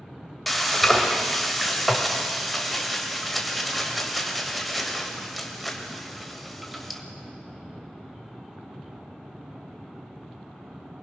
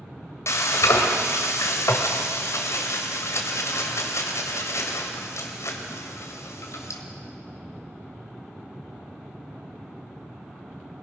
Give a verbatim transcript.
(no speech)